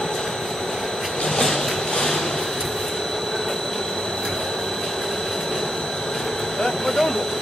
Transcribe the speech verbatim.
哎，快等住！